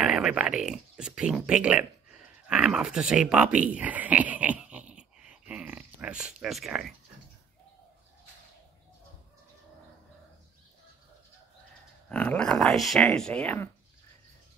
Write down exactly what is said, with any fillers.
Hello everybody, it's Pink Piglet. I'm off to see Bobby. That's this guy. Oh, look at those shoes, Ian.